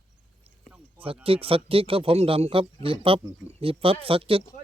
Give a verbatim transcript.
สักจิกสักจิกครับผมดำครับบีบปั๊บบีบปั๊บสักจิก